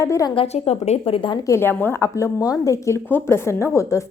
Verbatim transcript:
गुलाबी रंगाचे कपडे परिधान केल्यामुळे आपलं मन देखील खूप प्रसन्न होत असतं.